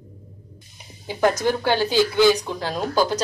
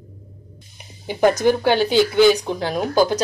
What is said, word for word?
నేను పచ్చిమిరపకాయలు అయితే ఎక్కువ వేసుకుంటున్నాను. పప్పు